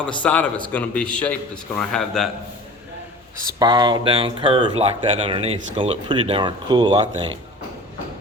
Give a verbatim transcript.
The side of it's going to be shaped. It's going to have that spiral down curve like that underneath. It's going to look pretty darn cool, I think.